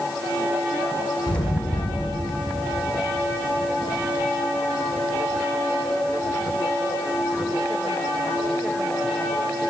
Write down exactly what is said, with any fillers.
(no speech)